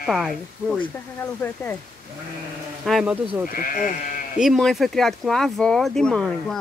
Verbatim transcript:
Pai. Poxa, o que ela veio até? Ah, é irmã dos outros. É. E mãe foi criada com a avó de mãe.